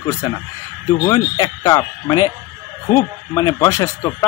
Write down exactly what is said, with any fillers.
করছে না। তখন একটা মানে খুব মানে বয়স্ক